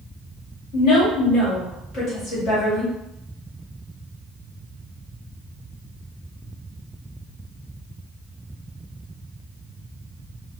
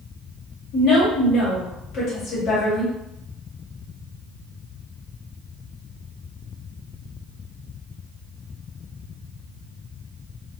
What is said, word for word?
No, no, protested Beverly.